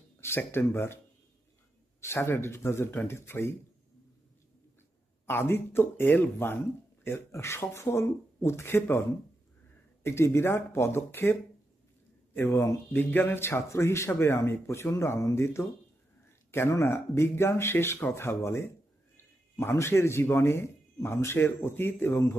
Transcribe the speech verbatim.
September, Saturday twenty twenty-three, Aditya L one এর সফল উৎক্ষেপণ একটি বিরাট পদক্ষেপ এবং বিজ্ঞানের ছাত্র হিসাবে আমি প্রচণ্ড আনন্দিত। কেননা বিজ্ঞান শেষ কথা বলে, মানুষের জীবনে মানুষের অতীত এবং